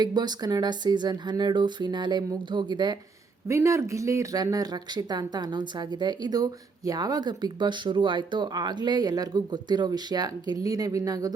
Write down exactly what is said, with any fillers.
Big boss Kannada season ಹನ್ನೆರಡು finale ಮುಗ್ದೋಗಿದೆ. Winner Gilli, runner Rakshita ಅಂತ announce ಆಗಿದೆ. ಇದು ಯಾವಾಗ ಬಿಗ್ ಬಾಸ್ ಶುರು ಆಯಿತೋ ಆಗಲೇ ಎಲ್ಲರಿಗೂ ಗೊತ್ತಿರೋ ವಿಷಯ. ಗಿಲ್ಲಿನೇ ವಿನ್ ಆಗೋದು,